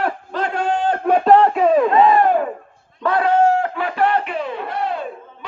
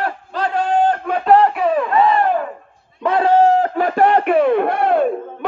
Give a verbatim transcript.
भारत माता की भारत माता की